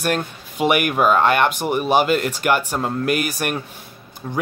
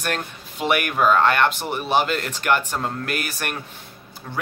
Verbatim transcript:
Flavor. I absolutely love it. It's got some amazing